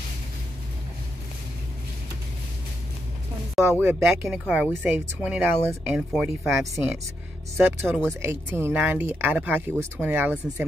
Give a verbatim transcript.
So we're back in the car. We saved twenty dollars and forty-five cents. Subtotal was eighteen ninety. Out of pocket was twenty dollars and seventy-five cents.